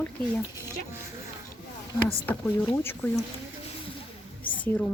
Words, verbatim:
Є з такою ручкою в сірому